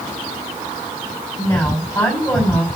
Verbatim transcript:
Now I'm going off